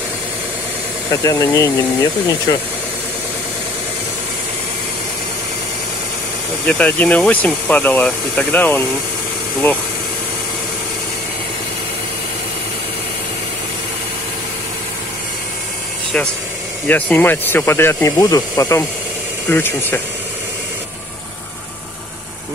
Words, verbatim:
Хотя на ней нету ничего. Где-то один и восемь падало, и тогда он глох. Сейчас я снимать все подряд не буду, потом включимся.